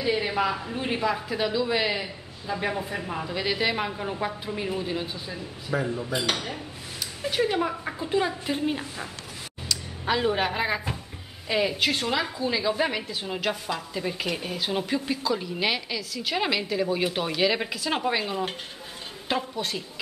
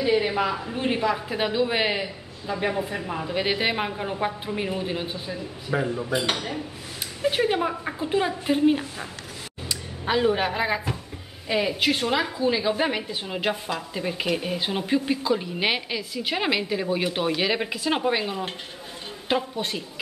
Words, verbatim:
vedere, ma lui riparte da dove l'abbiamo fermato, vedete, mancano quattro minuti, non so se... bello, bello. E ci vediamo a cottura terminata. Allora ragazzi, eh, ci sono alcune che ovviamente sono già fatte perché eh, sono più piccoline e sinceramente le voglio togliere perché sennò poi vengono troppo secche.